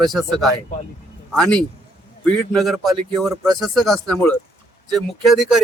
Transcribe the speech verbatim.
प्रशासक आहे आणि बीड नगरपालिकेवर प्रशासक असल्यामुळं जे मुख्याधिकारी